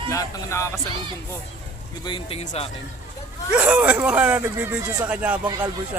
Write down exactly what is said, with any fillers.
Lahat ng nakakasalubong ko, iba yung tingin sa akin. May mga na nagbibideo sa kanya habang kalbo siya.